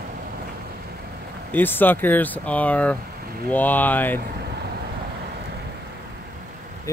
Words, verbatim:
These suckers are wide.